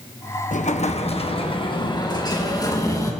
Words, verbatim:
(no speech)